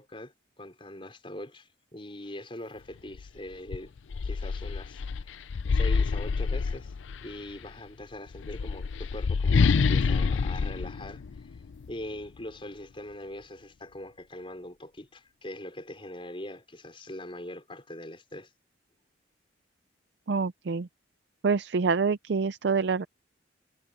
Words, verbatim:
contando hasta ocho. Y eso lo repetís eh, quizás unas seis a ocho veces. Y vas a empezar a sentir como tu cuerpo como que se empieza a relajar. E incluso el sistema nervioso se está como que calmando un poquito, que es lo que te generaría quizás la mayor parte del estrés. Ok. Pues fíjate que esto de la